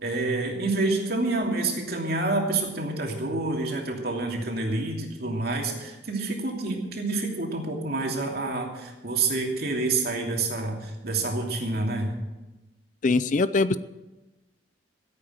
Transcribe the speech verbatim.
É, em vez de caminhar mesmo, que caminhar a pessoa tem muitas dores, né, tem um problema de canelite e tudo mais, que dificulta, que dificulta um pouco mais a, a você querer sair dessa, dessa rotina, né? Sim, sim, eu tenho